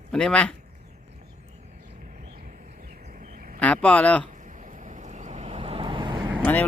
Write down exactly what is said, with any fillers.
วันนี้มาหาป่อแล้วมานี่